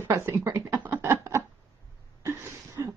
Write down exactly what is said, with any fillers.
depressing right now.